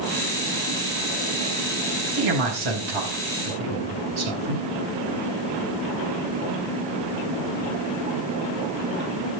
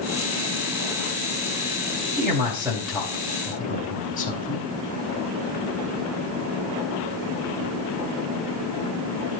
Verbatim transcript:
Hear my son talk over and suffering.